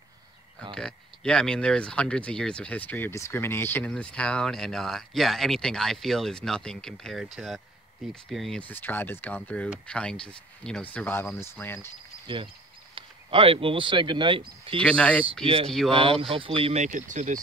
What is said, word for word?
Okay. Um, yeah, I mean, there's hundreds of years of history of discrimination in this town, and uh, yeah, anything I feel is nothing compared to the experience this tribe has gone through trying to, you know, survive on this land. Yeah. All right, well, we'll say good night. Peace. Good night. Peace yeah, to you all. Um, hopefully you make it to this